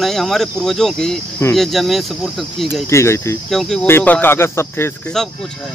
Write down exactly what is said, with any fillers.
नहीं, हमारे पूर्वजों की ये जमीन सुपुर्द की गई की गई थी, क्योंकि वो पेपर कागज सब थे इसके, सब कुछ है।